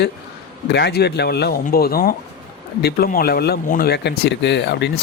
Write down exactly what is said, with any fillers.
graduate லெவலில் ஒம்போதும் diploma லெவலில் மூணு வேக்கன்சி இருக்குது அப்படின்னு